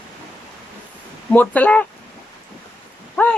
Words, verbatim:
หมดซะแล้ว